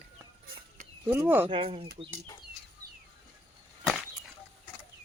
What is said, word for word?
তুলবো? হ্যাঁ হ্যাঁ